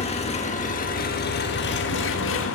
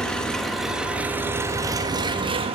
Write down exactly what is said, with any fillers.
(no speech)